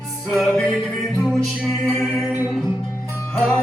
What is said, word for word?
сади квітучі.